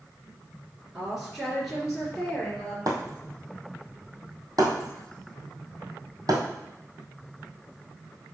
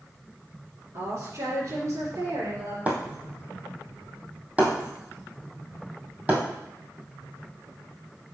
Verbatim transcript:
All stratagems are fair in love.